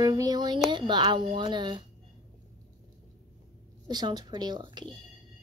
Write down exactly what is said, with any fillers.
revealing it, but I wanna. This sounds pretty lucky.